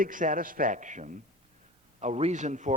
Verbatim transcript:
satisfaction, a reason for